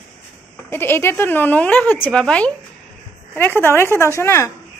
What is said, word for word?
এটা এটা তো নোংরা হচ্ছে বাবাই, রেখে দাও রেখে দাও শোনা।